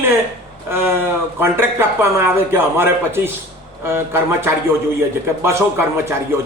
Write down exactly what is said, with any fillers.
contract આપવામાં આવે કે અમારે પચીસ કર્મચારીઓ જોઈએ છે કે બસો કર્મચારીઓ